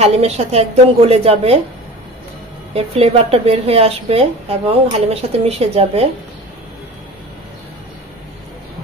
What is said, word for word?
হালিমের সাথে একদম গলে যাবে, এর ফ্লেভারটা বের হয়ে আসবে এবং হালিমের সাথে মিশে যাবে।